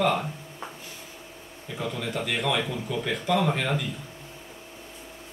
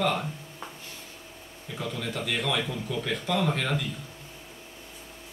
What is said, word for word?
pas. Hein. Et quand on est adhérent et qu'on ne coopère pas, on n'a rien à dire.